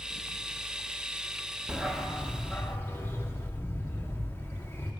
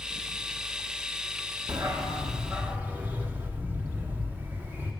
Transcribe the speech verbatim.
(no speech)